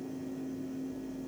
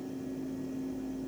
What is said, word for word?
(no speech)